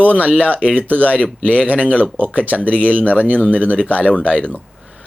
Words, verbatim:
നല്ല എഴുത്തുകാരും ലേഖനങ്ങളും ഒക്കെ ചന്ദ്രികയിൽ നിറഞ്ഞു നിന്നിരുന്നൊരു കാലമുണ്ടായിരുന്നു.